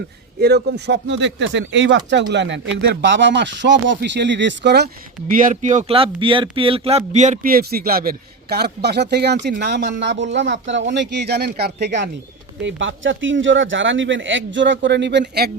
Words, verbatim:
এরকম স্বপ্ন দেখতেছেন এই বাচ্চাগুলা নেন, এদের বাবা মা সব অফিসিয়ালি রেস করা বিআরপিও ক্লাব, বিআরপিএল ক্লাব, বিআরপিএফসি ক্লাবের। কার বাসা থেকে আনছি নাম আর না বললাম, আপনারা অনেকেই জানেন কার থেকে আনি। এই বাচ্চা তিন জোড়া যারা নেবেন এক জোড়া করে নেবেন, এক